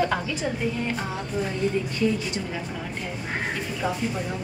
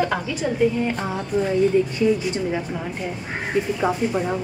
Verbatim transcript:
आगे चलते हैं। आप ये देखिए, ये जो मेरा प्लांट है ये फिर काफ़ी बड़ा